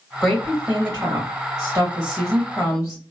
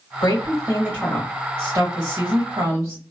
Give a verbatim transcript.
Break and clean the kennel. Stock with seasoned crumbs,